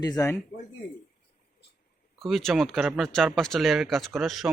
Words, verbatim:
Design খুবই চমৎকার, আপনার চার পাঁচটা লেয়ারের কাজ করা।